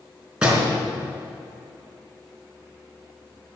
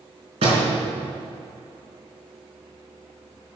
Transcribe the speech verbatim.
(no speech)